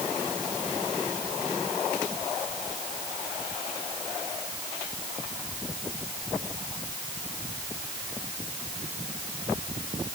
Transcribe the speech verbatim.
(no speech)